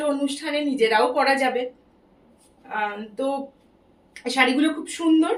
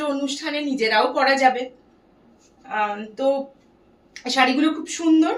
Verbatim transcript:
অনুষ্ঠানে নিজেরাও পরা যাবে। তো শাড়িগুলো খুব সুন্দর।